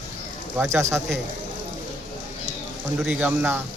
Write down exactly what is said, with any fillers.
વાચા સાથે ભંડુરી ગામના